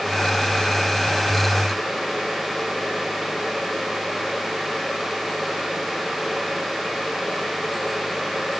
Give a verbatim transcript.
(no speech)